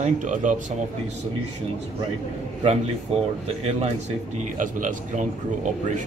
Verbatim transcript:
Trying to adopt some of these solutions, right, primarily for the airline safety as well as ground crew operations.